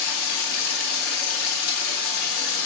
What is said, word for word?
(no speech)